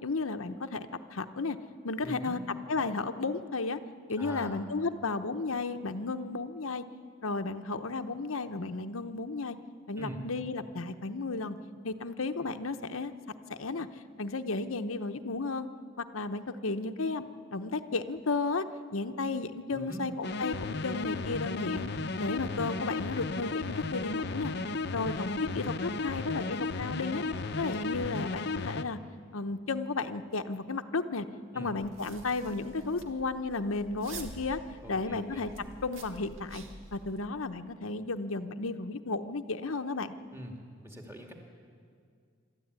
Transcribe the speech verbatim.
Giống như là bạn có thể tập thở nè, mình có thể, ờ, tập cái bài thở bốn thì á, kiểu như là, bạn À. cứ hít vào bốn giây, bạn ngưng bốn giây, rồi bạn thở ra bốn giây, rồi bạn lại ngưng bốn giây. Bạn lặp Ừm. đi lặp lại khoảng mười lần thì tâm trí của bạn nó sẽ sạch sẽ nè, bạn sẽ dễ dàng đi vào giấc ngủ hơn. Hoặc là bạn thực hiện những cái, a, động tác giãn cơ á, giãn tay, giãn Ừm chân, xoay cổ hứm. tay cổ chân này kia đơn giản để mà cơ của bạn nó được thư giãn trước khi đi ngủ nè. Rồi còn một cái kỹ thuật rất hay đó là kỹ thuật grounding á, tức là dạng như là bạn có thể là, ờm, chân của bạn chạm vào cái mặt đất nè, xong rồi Ừm. bạn chạm tay vào những cái thứ xung quanh như là mền gối này kia á, Ô để bạn kê. có thể tập trung vào hiện tại và từ đó là bạn có thể dần dần bạn đi vào giấc ngủ nó dễ hơn á bạn. Ừm, mình sẽ thử những cách